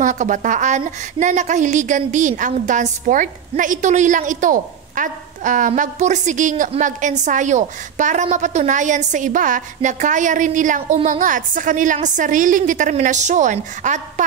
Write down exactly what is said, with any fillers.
mga kabataan na nakahiligan din ang dance sport na ituloy lang ito at uh, magpursiging mag-ensayo para mapatunayan sa iba na kaya rin nilang umangat sa kanilang sariling determinasyon at